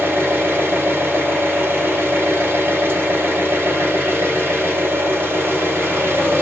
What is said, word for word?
(no speech)